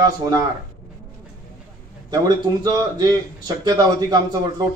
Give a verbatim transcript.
होणार. त्यामुळे तुमचं जे शक्यता होती की आमचं वर्कलोड